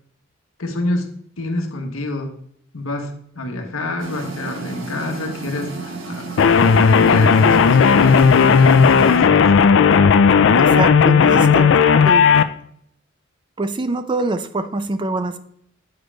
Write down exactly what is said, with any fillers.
¿Qué sueños tienes contigo? ¿Vas a viajar? ¿Vas a quedarte en casa? ¿Quieres aprender especializaciones? Exacto, este, creo que, pues sí, no todas las formas siempre van a